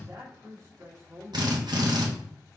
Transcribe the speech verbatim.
That truth strikes home.